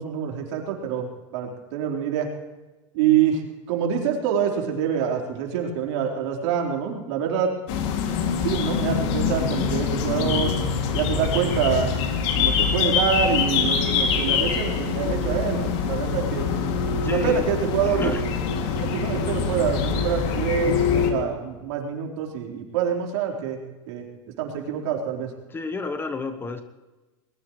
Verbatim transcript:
son números exactos, pero para tener una idea. Y como dices, todo eso se debe a sus lesiones que venía arrastrando, ¿no? La verdad, sí, ¿no? Me hace pensar cuando llega el jugador, ya se da cuenta de lo que puede dar y lo que, lo que las lesiones que le han hecho a él. La verdad que sí. La pena que este jugador no pueda recuperar más minutos y, y pueda demostrar que, que estamos equivocados tal vez. Sí, yo la verdad lo veo por esto.